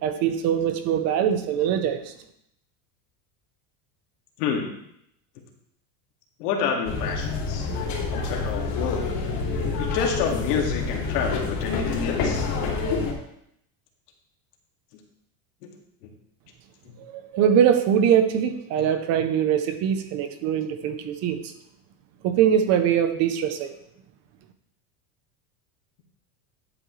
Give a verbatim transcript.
I feel so much more balanced and energized. Hmm. What are your passions outside of work? You touched on music and travel, but anything else? I'm a bit of foodie actually. I love trying new recipes and exploring different cuisines. Cooking is my way of de stressing.